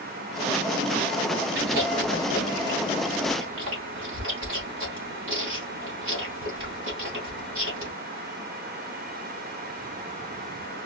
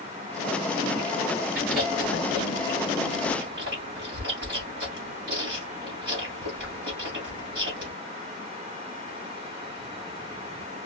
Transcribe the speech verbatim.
(no speech)